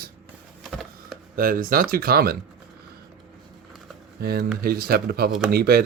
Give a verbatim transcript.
that is not too common. And he just happened to pop up on eBay